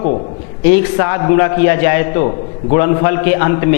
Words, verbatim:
को एक साथ गुणा किया जाए तो गुणनफल के अंत में